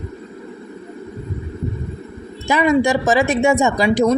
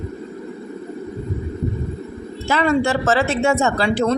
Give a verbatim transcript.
त्यानंतर परत एकदा झाकण ठेवून